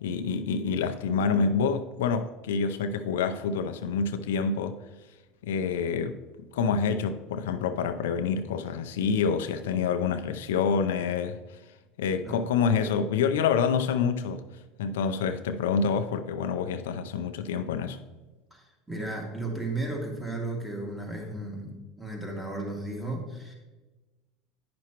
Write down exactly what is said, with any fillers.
y, y- y- y lastimarme. Vos, bueno, que yo sé que jugás fútbol hace mucho tiempo, eh, ¿cómo has hecho, por ejemplo, para prevenir cosas así? O si has tenido algunas lesiones, eh, ¿cómo, cómo es eso? Yo, yo la verdad no sé mucho, entonces te pregunto a vos porque, bueno, vos ya estás hace mucho tiempo en eso. Mira, lo primero que fue algo que una vez un, un entrenador nos dijo